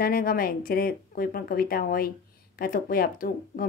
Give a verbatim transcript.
બધાને ગમે. જ્યારે કોઈ પણ કવિતા હોય કાં તો કોઈ આપતું ગમે